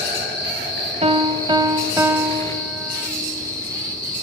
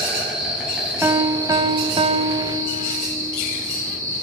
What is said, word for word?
(no speech)